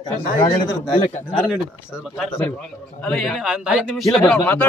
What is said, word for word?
ಅಲ್ಲ